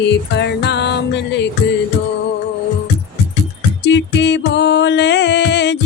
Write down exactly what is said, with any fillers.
प्रणाम लिख दो। चिट्ठी बोले